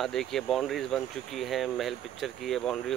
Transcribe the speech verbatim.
देखिए बाउंड्रीज बन चुकी हैं, महल पिक्चर की ये बाउंड्री